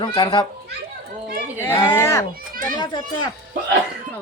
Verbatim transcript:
ต้องการครับโอ้พี่แซ่บกันว่าแซ่บ